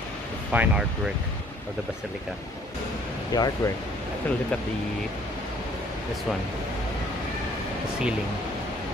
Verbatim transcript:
the fine artwork of the basilica. The artwork. Actually, look at the this one, the ceiling.